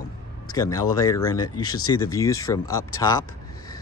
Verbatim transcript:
It's got an elevator in it. You should see the views from up top.